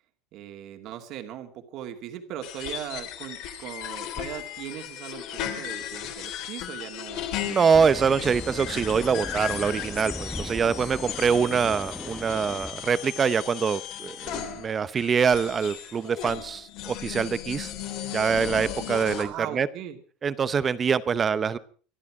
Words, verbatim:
Eh, no sé, ¿no? Un poco difícil, pero todavía con con ¿todavía tienes esa loncherita de de de los Kiss o ya no? No, esa loncherita se oxidó y la botaron, la original, pues. Entonces ya después me compré una una réplica ya cuando, eh, me afilié al al club de fans oficial de Kiss, ya en la época de la Ah, Internet. okey. Entonces vendían, pues, la las